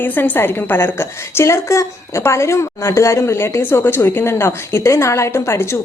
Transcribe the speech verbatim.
Reasons ആയിരിക്കും പലർക്ക്. ചിലർക്ക് പലരും നാട്ടുകാരും റിലേറ്റീവ്സും ഒക്കെ ചോദിക്കുന്നുണ്ടാവും, ഇത്രയും നാളായിട്ടും പഠിച്ചു